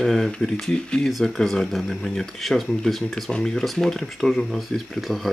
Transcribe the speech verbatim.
перейти и заказать данные монетки. Сейчас мы быстренько с вами их рассмотрим, что же у нас здесь предлагают.